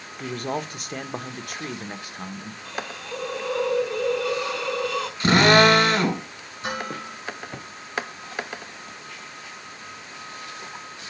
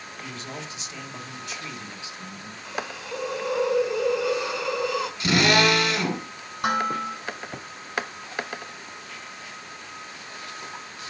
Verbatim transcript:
He resolved to stand behind a tree the next time and...